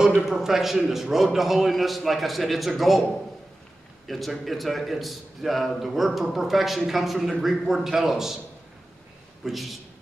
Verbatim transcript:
road to perfection, this road to holiness, like I said, it's a goal. It's a, it's a, it's, uh, the word for perfection comes from the Greek word telos, which